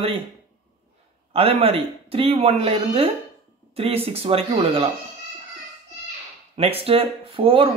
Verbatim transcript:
சரி அதே மாதிரி த்ரீ ஒன்ல இருந்து த்ரீ சிக்ஸ் வரைக்கும் விழுகலாம். Next four